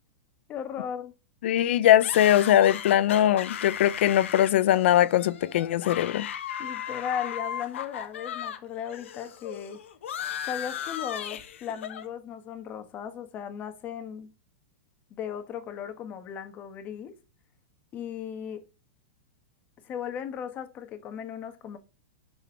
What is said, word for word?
Qué horror. Sí, ya sé, o sea, de plano, yo creo que no procesa nada con su pequeño cerebro. Literal, y hablando de aves, me acordé ahorita que, ¿sabías que los flamingos no son rosas? O sea, nacen de otro color como blanco o gris y se vuelven rosas porque comen unos como